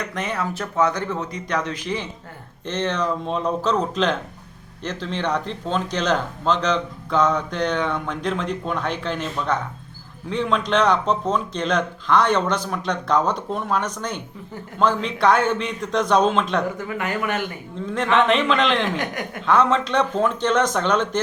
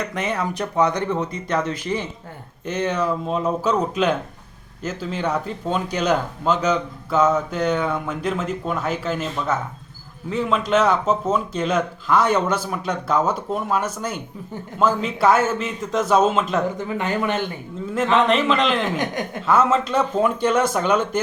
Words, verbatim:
नाही आमच्या फादर बी होती त्या दिवशी हे लवकर उठलं हे तुम्ही रात्री फोन केलं मग ते मंदिरमध्ये कोण आहे काय नाही बघा मी म्हटलं आप्पा फोन केलं हा एवढंच म्हटलं गावात कोण माणूस नाही मग मी काय मी तिथं जाऊ म्हटलं तुम्ही नाही म्हणाल नाही नाही म्हणाल नाही मी हा म्हटलं फोन केलं सगळ्याला ते